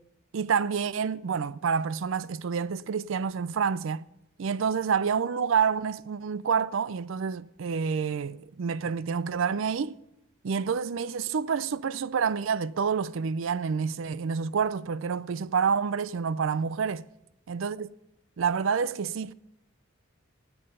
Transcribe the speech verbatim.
y también, bueno, para personas, estudiantes cristianos en Francia. Y entonces había un lugar, un, es- un cuarto, y entonces eh, me permitieron quedarme ahí. Y entonces me hice súper, súper, súper amiga de todos los que vivían en ese, en esos cuartos, porque era un piso para hombres y uno para mujeres. Entonces, la verdad es que sí.